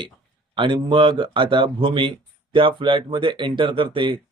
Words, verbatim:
आणि मग आता भूमी त्या फ्लॅटमध्ये एंटर करते.